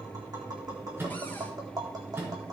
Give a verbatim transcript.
(no speech)